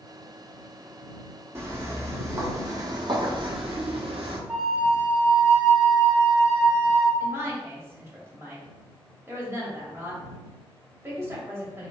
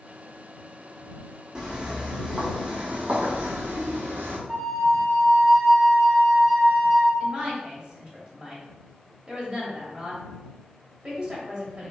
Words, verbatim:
In my case, interrupted Mike, there was none of that rot. But you start pussyfooting